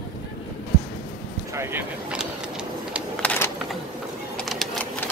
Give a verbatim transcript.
Try again.